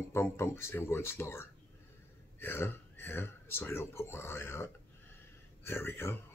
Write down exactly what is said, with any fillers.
bump, bump. See, I'm going slower. Yeah, yeah. So I don't put my eye out. There we go.